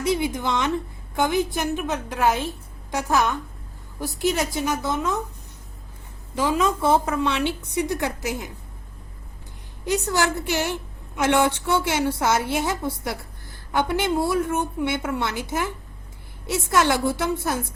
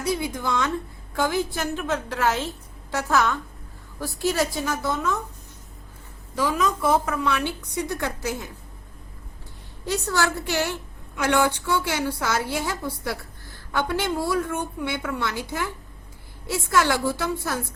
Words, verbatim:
आदि विद्वान कवि चंद्रबरदाई तथा उसकी रचना दोनों दोनों को प्रमाणिक सिद्ध करते हैं। इस वर्ग के आलोचकों के अनुसार यह पुस्तक अपने मूल रूप में प्रमाणित है। इसका लघुतम संस्करण